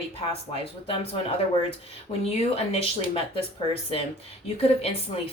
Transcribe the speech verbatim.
past lives with them. So in other words, when you initially met this person, you could have instantly